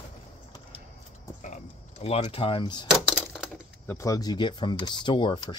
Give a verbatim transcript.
Um, a lot of times the plugs you get from the store for